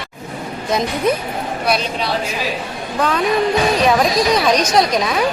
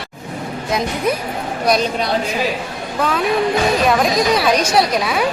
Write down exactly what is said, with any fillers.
ఎంతది twelve grams బాగానే ఉంది. ఎవరికి ఇది? హరీష్ వాళ్ళకేనా?